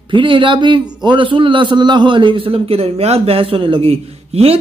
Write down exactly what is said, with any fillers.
फिर इराबी और रसूलुल्लाह सल्लल्लाहु अलैहि वसल्लम के दरमियान बहस होने लगी। ये